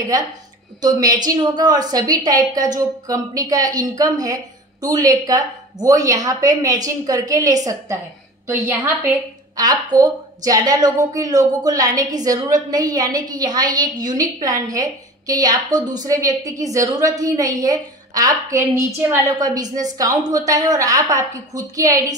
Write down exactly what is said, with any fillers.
तो मैचिंग होगा और सभी टाइप का जो कंपनी का इनकम है टू लाख का वो यहाँ पे मैचिंग करके ले सकता है। तो यहाँ पे आपको ज्यादा लोगों के लोगों को लाने की जरूरत नहीं, यानी कि यहाँ ये एक यूनिक प्लान है कि आपको दूसरे व्यक्ति की जरूरत ही नहीं है। आपके नीचे वालों का बिजनेस काउंट होता है और आप आपकी खुद की आईडी